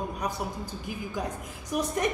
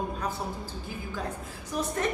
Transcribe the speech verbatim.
have something to give you guys. So stay